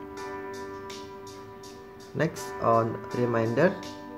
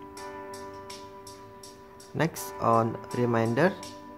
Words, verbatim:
Next, on reminder,